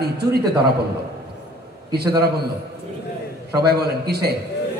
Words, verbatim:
চুরিতে ধরা পড়লো। কিসে ধরা পড়লো? সবাই বলেন কিসে?